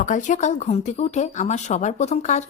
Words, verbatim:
সকাল সকাল ঘুম থেকে উঠে আমার সবার প্রথম কাজ